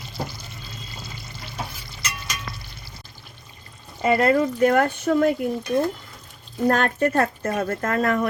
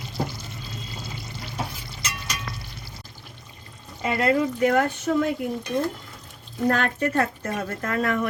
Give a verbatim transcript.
arrowroot দেওয়ার সময় কিন্তু নাড়তে থাকতে হবে, তা না হলে